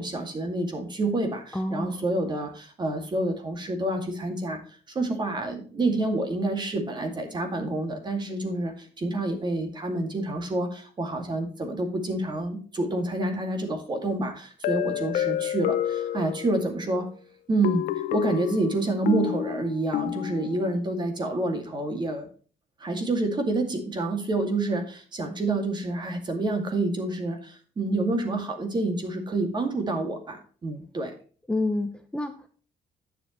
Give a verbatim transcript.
小型的那种聚会吧，然后哦。所有的呃，所有的同事都要去参加。说实话，那天我应该是本来在家办公的，但是就是平常也被他们经常说我好像怎么都不经常主动参加参加这个活动吧，所以我就是去了。哎呀，去了怎么说？嗯，我感觉自己就像个木头人儿一样，就是一个人都在角落里头，也还是就是特别的紧张，所以我就是想知道，就是哎，怎么样可以就是嗯，有没有什么好的建议，就是可以帮助到我吧？嗯，对。嗯，那